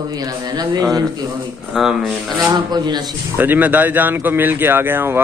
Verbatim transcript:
तो जी मैं दादी जान को मिल के आ गया हूँ।